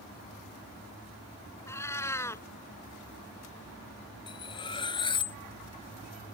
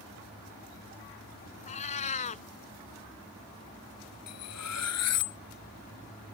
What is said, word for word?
(no speech)